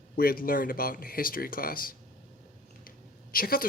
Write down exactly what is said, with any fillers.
we had learned about in history class. Check out the